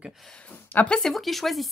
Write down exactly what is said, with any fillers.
Après, c'est vous qui choisissez.